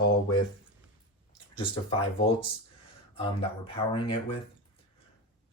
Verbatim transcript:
all with just a five volts um, that we're powering it with.